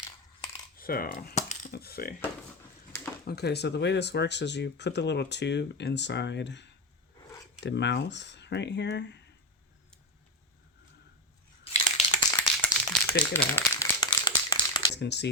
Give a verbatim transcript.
So let's see. Okay, so the way this works is you put the little tube inside the mouth right here. Take it out. You can see